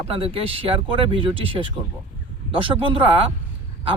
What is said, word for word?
আপনাদেরকে শেয়ার করে ভিডিওটি শেষ করব। দর্শক বন্ধুরা,